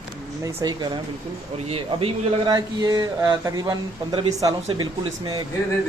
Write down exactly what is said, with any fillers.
नहीं, सही कह रहे हैं बिल्कुल। और ये अभी मुझे लग रहा है कि ये तकरीबन पंद्रह बीस सालों से बिल्कुल इसमें